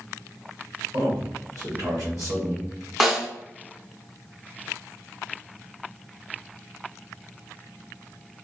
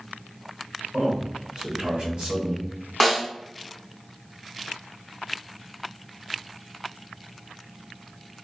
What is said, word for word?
Oh, said Tarzan suddenly.